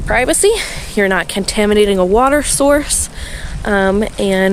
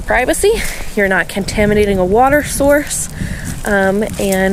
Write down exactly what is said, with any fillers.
privacy. You're not contaminating a water source, um, and